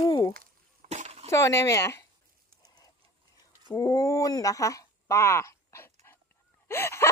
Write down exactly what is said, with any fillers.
อู้โชว์เนี่ยแม่ปูนนะคะปลา